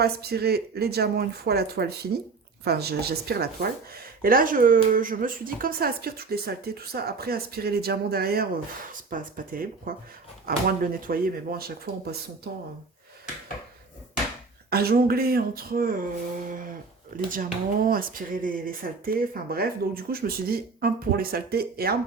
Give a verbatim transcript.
aspirer légèrement une fois la toile finie. Enfin, j'aspire la toile. Et là, je, je me suis dit, comme ça aspire toutes les saletés, tout ça, après aspirer légèrement derrière, euh, c'est pas, pas terrible, quoi. À moins de le nettoyer, mais bon, à chaque fois, on passe son temps euh, à jongler entre euh, les diamants, aspirer les, les saletés, enfin bref. Donc du coup, je me suis dit, un pour les saletés et un